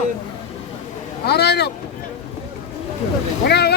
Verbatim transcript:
ആറായിരം